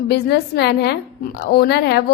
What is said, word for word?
Businessman है, owner है वो।